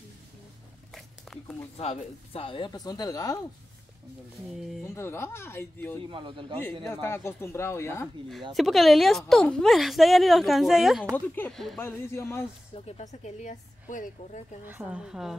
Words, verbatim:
Y como sabe, sabe, pues son delgados. Son delgados. Sí. Son delgados. Ay, Dios. Sí, los delgados sí, ya están acostumbrados ya. Sí, porque el Elías, tú, hasta ya ni lo alcancé ya. Nosotros qué, pues, vale, decía más. Lo que pasa es que Elías puede correr, que no está muy